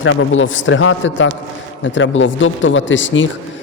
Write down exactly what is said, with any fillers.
Треба було встригати, так, не треба було вдоптувати сніг.